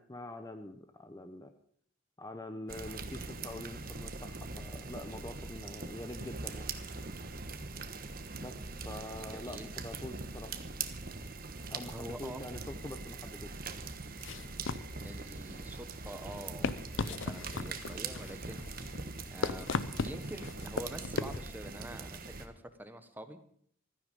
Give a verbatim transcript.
اسمها على ال على ال على التيشيرت او اليونيفورم بتاعها. لا الموضوع كان يا ريت جدا يعني، بس فلا ما تابعتوش بصراحه، او ما هو اه يعني شفته بس ما حبيتهوش. الصدفه اه فعلا كبيره شويه، ولكن آه يمكن هو بس بعض الشباب، ان انا انا فاكر ان انا اتفرجت عليه مع اصحابي